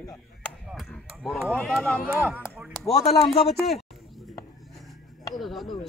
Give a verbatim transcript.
बहुत आला हमजा, बहुत आला हमजा बच्चे।